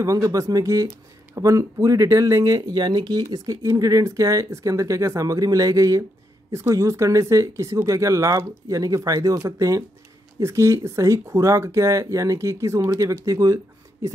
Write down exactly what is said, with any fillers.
वंग भस्म की अपन पूरी डिटेल लेंगे, यानी कि इसके इंग्रेडिएंट्स क्या है, इसके अंदर क्या क्या सामग्री मिलाई गई है, इसको यूज़ करने से किसी को क्या क्या लाभ यानी कि फ़ायदे हो सकते हैं, इसकी सही खुराक क्या है, यानी कि किस उम्र के व्यक्ति को